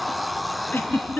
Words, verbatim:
(no speech)